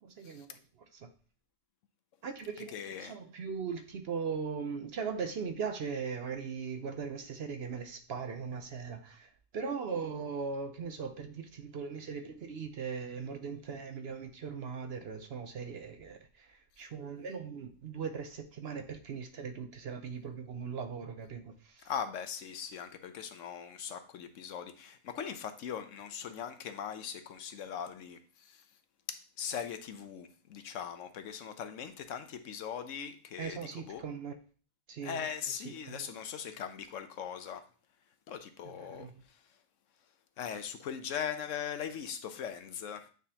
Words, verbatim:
Forse che no. Forse. Anche perché Perché sono più il tipo, cioè vabbè sì mi piace magari guardare queste serie che me le sparo in una sera, però che ne so, per dirti tipo le mie serie preferite, Modern Family, How I Met Your Mother, sono serie che ci vuole almeno un- due o tre settimane per finirtele tutte se la vedi proprio come un lavoro, capito? Ah beh sì sì, anche perché sono un sacco di episodi, ma quelli infatti io non so neanche mai se considerarli serie T V, diciamo, perché sono talmente tanti episodi Eh, che sono dico boh. sitcom, sì, Eh sì, sì, adesso sitcom. non so se cambi qualcosa, però È vero. tipo... Eh, su quel genere l'hai visto, Friends?